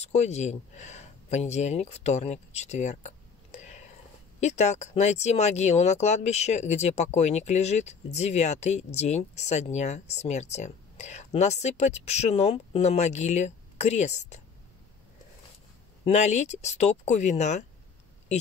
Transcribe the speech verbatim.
мужской день. Понедельник, вторник, четверг. Итак, найти могилу на кладбище, где покойник лежит, девятый день со дня смерти. Насыпать пшеном на могиле крест. Налить стопку вина